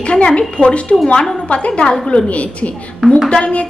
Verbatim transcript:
এখানে আমি four is to one অনুপাতে ডালগুলো নিয়েছি। মুগ ডাল নিয়ে